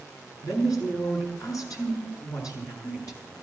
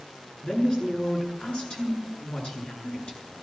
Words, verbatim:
Then Miss Lord asked him what he had.